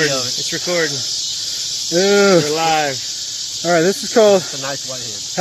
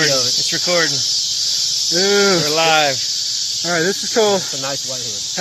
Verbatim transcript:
It's recording. Ooh. We're live. All right, this is called... It's a nice white hood.